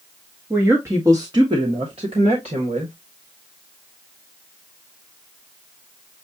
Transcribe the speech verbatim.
Were your people stupid enough to connect him with